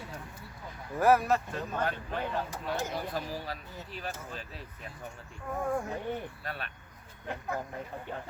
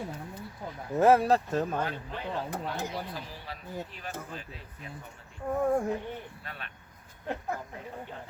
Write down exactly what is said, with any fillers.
เออมันมาเสริมหมอนไม่หลงหลงของสมุงอันที่ว่าเกิดได้เสียงทองนาทีนั่นแหละ